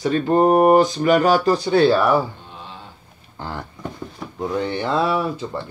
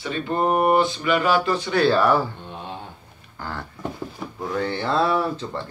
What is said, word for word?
seribu sembilan ratus real. Ah. Nah, real coba